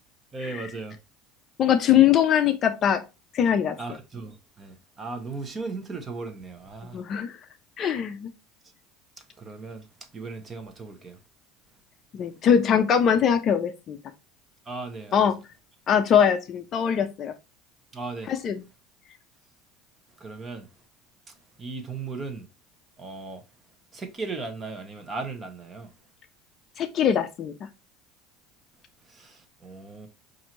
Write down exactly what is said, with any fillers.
네, 맞아요. 뭔가 중동하니까 딱 생각이 아, 났어요. 그쵸. 네. 아, 너무 쉬운 힌트를 줘버렸네요. 아, 그러면 이번엔 제가 맞춰볼게요. 네, 저 잠깐만 생각해 보겠습니다. 아, 네, 어, 알겠습니다. 아, 좋아요. 지금 떠올렸어요. 아, 네. 사실, 그러면 이 동물은 어, 새끼를 낳나요? 아니면 알을 낳나요? 새끼를 낳습니다. 어,